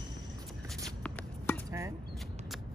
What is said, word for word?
Turn.